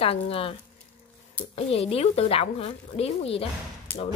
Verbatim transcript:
cần cái gì điếu tự động hả, điếu cái gì đó đồ